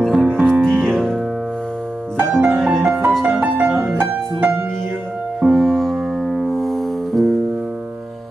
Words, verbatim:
sag ich dir. Sag meinen Verstand gerade zu mir.